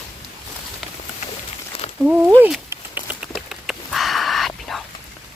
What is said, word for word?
อุ้ย